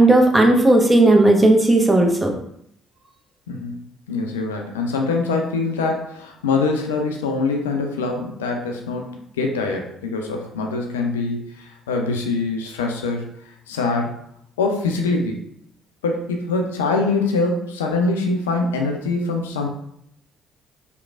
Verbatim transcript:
of unforeseen emergencies also. Mhm. Yes, you're right. And sometimes I feel that mother's love is the only kind of love that does not get tired because of mothers can be uh, busy, stressed, sad, or physically weak. But if her child needs help, suddenly she find energy from some